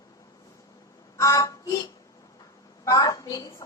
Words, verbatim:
आपकी बात मेरी